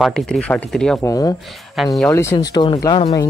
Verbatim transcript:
Forty three forty த்ரீயாக போகும். And evolution ஸ்டோனுக்குலாம் நம்ம